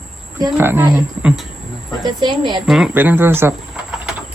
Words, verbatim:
เครื่องไฟจะแสงแดดเป็นน้ำโทรศัพท์